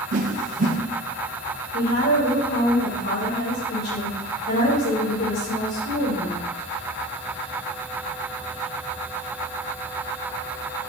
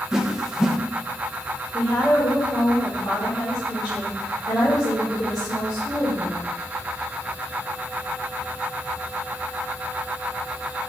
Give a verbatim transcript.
We had a little home with Mother had us teaching that I was able to get a small school again.